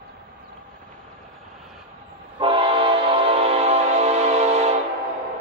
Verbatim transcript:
(no speech)